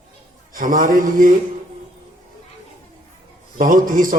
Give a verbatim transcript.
हमारे लिए बहुत ही